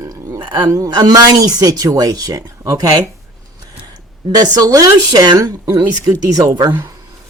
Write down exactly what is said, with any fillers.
um, a money situation, okay? The solution, let me scoot these over.